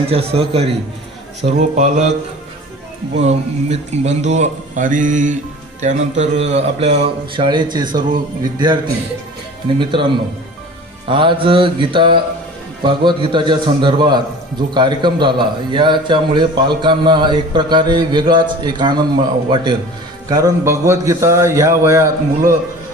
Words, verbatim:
सहकारी सर्व पालक बंधू आणि त्यानंतर आपल्या शाळेचे सर्व विद्यार्थी आणि मित्रांनो, आज गीता भागवत गीताच्या संदर्भात जो कार्यक्रम झाला याच्यामुळे पालकांना एक प्रकारे वेगळाच एक आनंद वाटेल, कारण भगवद्गीता ह्या वयात मुलं